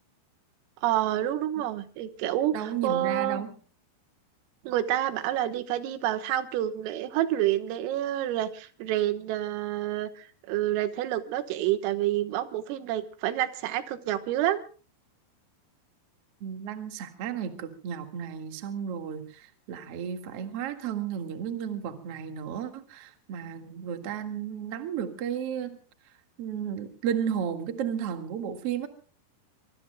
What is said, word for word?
Ờ, đúng, đúng rồi, thì, kiểu, Đâu có ơ, nhìn ra đâu. người ta bảo là đi phải đi vào thao trường để huấn luyện, để rèn rèn, ờ, ừ, rèn thể lực đó chị, tại vì bóng bộ phim này phải lăn xả cực nhọc dữ lắm. Lăn xả này, cực nhọc này, xong rồi lại phải hóa thân thành những cái nhân vật này nữa, mà người ta nắm được cái ừm, linh hồn, cái tinh thần của bộ phim á.